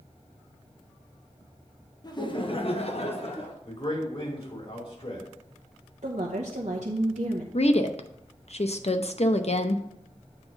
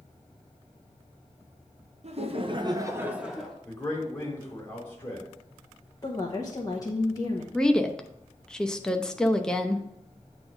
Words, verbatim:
The great wings were outstretched. The lover's delight in endearment. Read it. She stood still again.